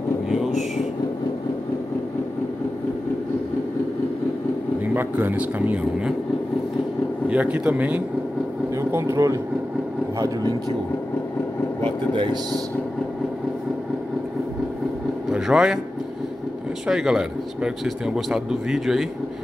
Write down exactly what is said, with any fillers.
Deus. Bem bacana esse caminhão, né? E aqui também tem o controle, o Radiolink, o A T dez. Tá joia? Então é isso aí, galera. Espero que vocês tenham gostado do vídeo aí.